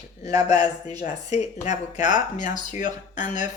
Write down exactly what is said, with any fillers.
La base déjà, c'est l'avocat. Bien sûr, un œuf